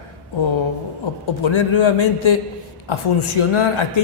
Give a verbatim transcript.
o, o poner nuevamente a funcionar aquello